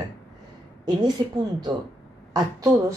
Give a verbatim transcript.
En ese punto, a todos